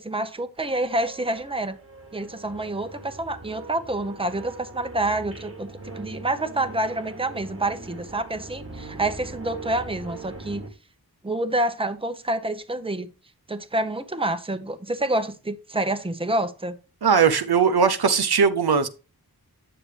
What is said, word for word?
se machuca e aí se regenera. E ele se transforma em outro personagem, em outro ator, no caso, em outras personalidades, outro, outro tipo de. Mas a personalidade geralmente é a mesma, parecida, sabe? Assim, a essência do doutor é a mesma, só que muda as, um pouco as características dele. Então, tipo, é muito massa. Eu, não sei se você gosta desse tipo de série assim, você gosta? Ah, eu, eu, eu acho que eu assisti algumas.